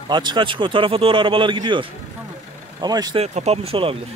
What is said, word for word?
Açık açık o tarafa doğru arabalar gidiyor. Tamam. Ama işte kapanmış olabilir.